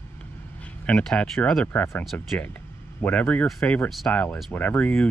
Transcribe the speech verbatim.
and attach your other preference of jig. Whatever your favorite style is, whatever you